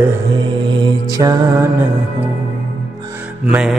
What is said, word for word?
चान हूँ मैं।